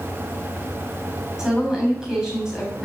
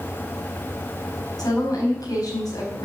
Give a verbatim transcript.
Several indications of